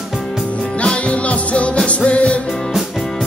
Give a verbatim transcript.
Now you lost your best friend.